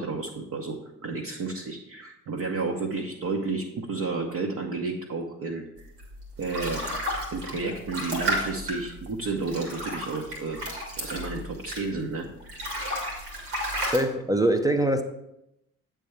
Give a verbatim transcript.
rauskommt oder so, oder ein X fünfzig. Aber wir haben ja auch wirklich deutlich gut unser Geld angelegt, auch in, äh, in Projekten, die langfristig gut sind und auch natürlich auch äh, sagen wir, in den Top zehn sind. Ne? Okay. Also ich denke mal, dass